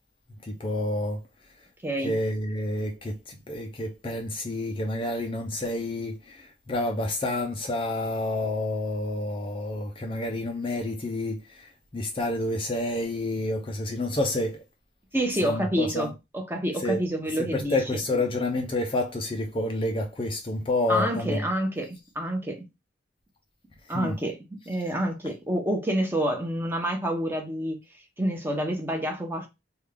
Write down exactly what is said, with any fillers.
tipo Ok. che, che ti- che pensi che magari non sei bravo abbastanza o che magari non meriti di, di stare dove sei o cose così. Non so se, Sì, sì, se ho una cosa, capito, ho capi- ho se, capito quello se che per te dici. questo ragionamento che hai fatto si ricollega a questo un po' o Anche, no. anche, anche. Mm. Anche, eh, anche, o, o che ne so, non ha mai paura di, che ne so, di aver sbagliato qualcosa,